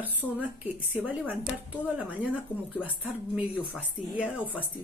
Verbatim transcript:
persona que se va a levantar toda la mañana como que va a estar medio fastidiada o fastidiada